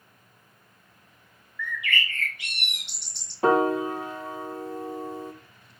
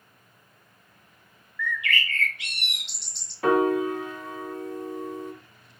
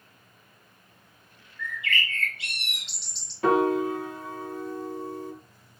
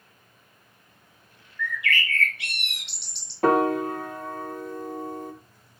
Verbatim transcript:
(no speech)